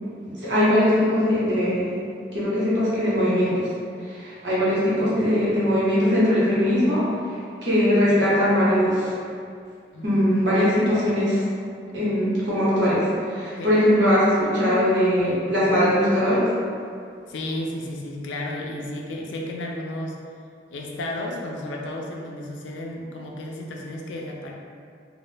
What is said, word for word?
Hay varios tipos de, de- quiero que sepas que de movimientos. Hay varios tipos de, de movimientos dentro del feminismo que rescatan varios, mm, varias situaciones em, como actuales. Por Sí. ejemplo, ¿has escuchado de las malas buscadoras? Sí, sí, sí, sí, claro. Y, y sí que sé que en algunos estados, bueno, sobre todo en donde suceden como que esas situaciones que desaparecen